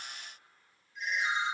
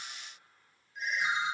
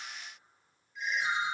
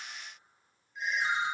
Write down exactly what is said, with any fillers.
(no speech)